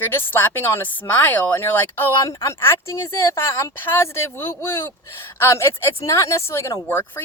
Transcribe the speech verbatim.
you're just slapping on a smile and you're like, oh, I'm I'm acting as if I, I'm positive, whoop whoop. Um, it's it's not necessarily going to work for